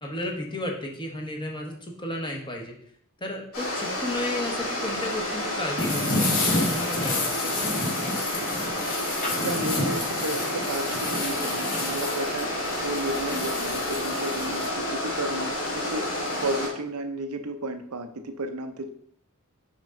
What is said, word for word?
आपल्याला भीती वाटते, की हा निर्णय माझा चुकला नाही पाहिजे. तर तो चुकू नये यासाठी कोणत्या गोष्टींची काळजी घेतली पाहिजे असं तुम्हाला काय वाटतं? आता निश्चितच गोष्टीची काळजी म्हणजे तुम्हाला पहिला जो निर्णय घेतला तो म्हणजे किती परिणाम त्याचे पॉझिटिव्ह आणि निगेटिव्ह पॉइंट पहा. किती परिणाम ते